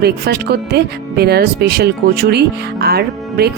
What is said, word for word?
breakfast করতে Benaras special kachori আর break